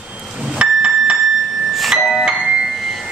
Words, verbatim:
(no speech)